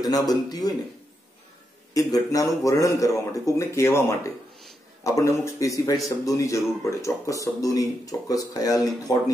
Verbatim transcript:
ઘટના બનતી હોય ને એ ઘટનાનું વર્ણન કરવા માટે, કોકને કહેવા માટે આપણને અમુક સ્પેસિફાઈડ શબ્દોની જરૂર પડે, ચોક્કસ શબ્દોની, ચોક્કસ ખ્યાલની, થોટની